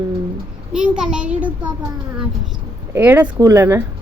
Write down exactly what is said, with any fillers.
ఏడ స్కూల్లోనా?